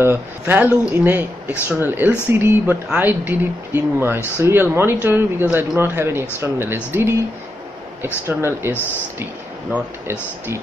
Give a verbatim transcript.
uh, value in a external L C D, but I did it in my serial monitor because I do not have any external S D D, external S D, not S D